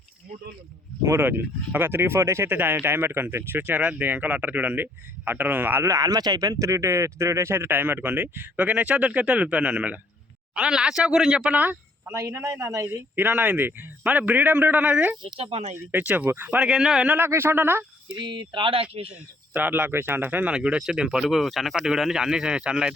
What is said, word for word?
మూడు రోజులు ఒక త్రీ ఫోర్ డేస్ అయితే టైం పెట్టుకోండి ఫ్రెండ్స్. చూసినారా వెనకాల అట్టర్ చూడండి, అట్టర్ ఆల్మోస్ట్ అయిపోయింది. త్రీ డే త్రీ డేస్ అయితే టైం పెట్టుకోండి. ఓకే నెక్స్ట్ దొరికితే వెళ్ళిపోయాను మళ్ళీ. అన్న లాస్ట్ షాప్ గురించి చెప్పనా? ఇరానా అయింది మరి బ్రీడ్ ఏం బ్రీడ్ అనేది హెచ్ఎఫ్. మనకి ఎన్నో ఎన్నో లాక్ వేసి ఉంటానా? ఇది థర్డ్ లాక్ వేసి ఉంటా ఫ్రెండ్స్. మనకి వీడియో వచ్చి దీని పొడుగు సన్నకట్టు వీడియో అన్ని సన్నలు అయితే